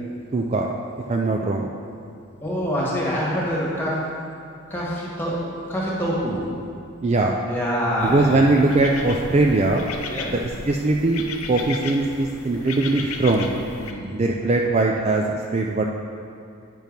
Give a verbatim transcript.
two ka, if I'm not wrong. Oh, I see. I heard the ca- capital, capital two. Yeah, Yeah. because when we look at Australia, the specialty coffee scene is incredibly strong. Their flat white has spread what